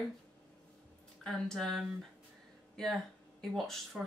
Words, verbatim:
and um, yeah, he watched for